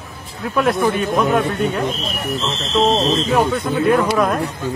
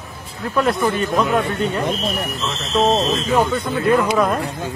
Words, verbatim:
Triple storey बहुत बड़ा building है, तो उसमें ऑपरेशन में देर हो रहा है।